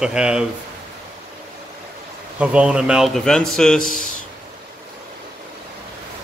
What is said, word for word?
We have Havona maldivensis,